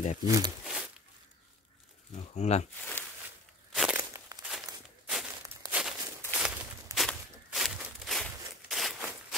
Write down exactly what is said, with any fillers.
đẹp như nó không làm.